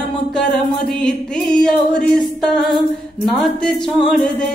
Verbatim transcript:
करम रीति और रिश्ता नात छोड़ दे।